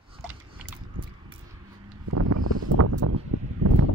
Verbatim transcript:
(no speech)